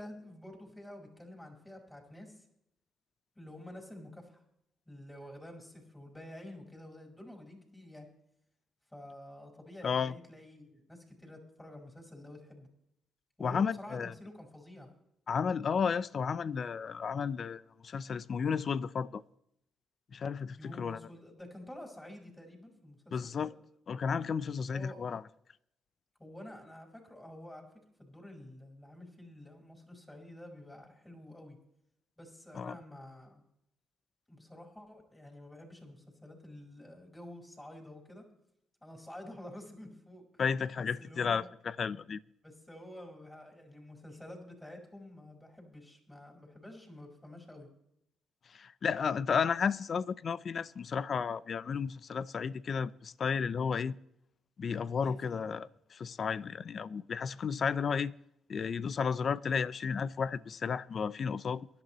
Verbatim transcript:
برضه فئة وبيتكلم عن فئة بتاعت ناس اللي هم ناس المكافحة اللي واخداها من الصفر والبياعين وكده، وده- دول موجودين كتير يعني. فطبيعي اه يعني تلاقي ناس كتيرة تتفرج على المسلسل ده وتحبه، وهو وعمل بصراحة آه تمثيله كان فظيع. عمل اه يا اسطى، وعمل آه عمل آه مسلسل اسمه يونس ولد فضة، مش عارف هتفتكره ولا يونس لا. وال- ده كان طالع صعيدي تقريبا في المسلسل ده. بالظبط، هو كان عامل كام مسلسل صعيدي اه حوار على اه فكرة. هو انا انا فاكره، هو على فكره في الدور اللي عامل فيه المصري الصعيدي ده بيبقى حلو قوي. بس اه انا ما بصراحه يعني ما بحبش المسلسلات الجو الصعايده وكده. انا الصعايده على راسي من فوق. فايتك حاجات بس اللي كتير على هو فكرة حلوة دي. بس هو ما بح- يعني المسلسلات بتاعتهم ما بحبش ما ما بحبش ما بفهمهاش قوي. لا آه، انت انا حاسس قصدك ان هو في ناس بصراحة بيعملوا مسلسلات صعيدي كده بستايل اللي هو ايه، بيأفوروا هايف. كده في الصعايدة يعني، او بيحسسوا ان الصعايدة اللي هو ايه، يدوس على زرار تلاقي عشرين ألف واحد بالسلاح واقفين قصاده.